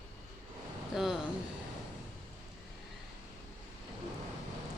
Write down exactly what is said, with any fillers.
তো